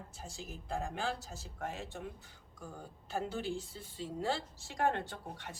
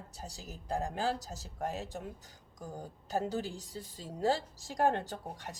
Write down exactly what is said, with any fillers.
자식이 있다라면 자식과의 좀 그 단둘이 있을 수 있는 시간을 조금 가지